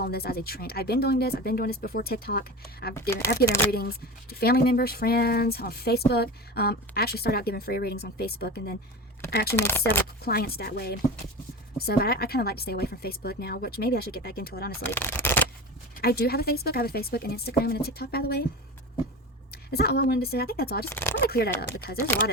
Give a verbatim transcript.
on this as a trend. I've been doing this. I've been doing this before TikTok. I've given, I've given readings to family members, friends, on Facebook. Um, I actually started out giving free readings on Facebook, and then I actually made several clients that way. So I, I kind of like to stay away from Facebook now, which maybe I should get back into it, honestly. I do have a Facebook. I have a Facebook and Instagram and a TikTok, by the way. Is that all I wanted to say? I think that's all. I just wanted to clear that up because there's a lot of